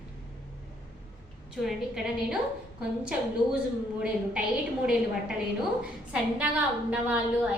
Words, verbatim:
చూడండి ఇక్కడ నేను కొంచెం లూజ్ మూడేళ్ళు, టైట్ మూడేళ్ళు పట్టలేను. సన్నగా ఉన్నవాళ్ళు